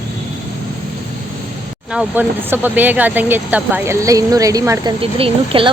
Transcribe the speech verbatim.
ನಾವು ಬಂದು ಸ್ವಲ್ಪ ಬೇಗ ಆದಂಗೆ ಇತ್ತಪ್ಪ, ಎಲ್ಲ ಇನ್ನೂ ರೆಡಿ ಮಾಡ್ಕೊಂತಿದ್ರು. ಇನ್ನೂ ಕೆಲವು